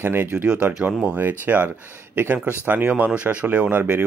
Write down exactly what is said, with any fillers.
এখানে যদিও তার জন্ম হয়েছে আর এখানকার স্থানীয় মানুষ আসলে ওনার বেড়ে